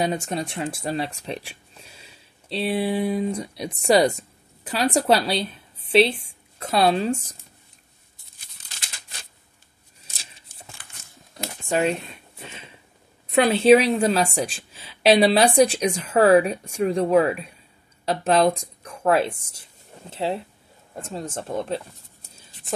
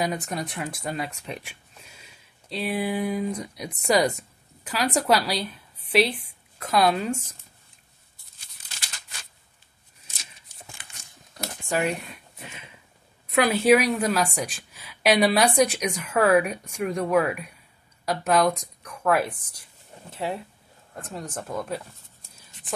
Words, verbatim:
then it's going to turn to the next page. And it says, consequently, faith comes, oh, sorry, from hearing the message. And the message is heard through the word about Christ. Okay? Let's move this up a little bit.